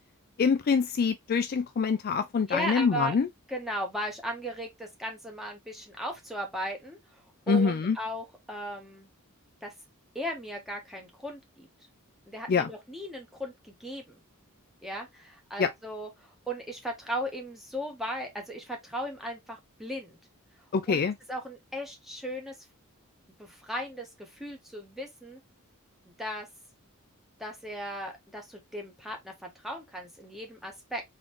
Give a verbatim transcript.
Im Prinzip durch den Kommentar von Ja, deinem aber Mann? genau, war ich angeregt, das Ganze mal 'n bisschen aufzuarbeiten und Mhm. auch, ähm, dass er mir gar keinen Grund gibt. Der hat mir Ja. noch nie 'nen Grund gegeben, ja? Ja. Also und ich vertraue ihm so wei also, ich vertraue ihm einfach blind. Und es Okay. ist auch 'n echt schönes, befreiendes Gefühl zu wissen, dass dass er dass du dem Partner vertrauen kannst in jedem Aspekt.